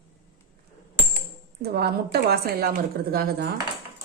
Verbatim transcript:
இந்த முட்டை வாசம் இல்லாமல் இருக்கிறதுக்காக தான்.